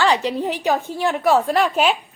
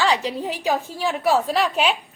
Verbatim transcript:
là Jenny hay cho khi nhớ được cổ sẽ là ok